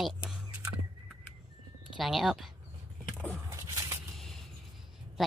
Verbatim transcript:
Can I hang it up?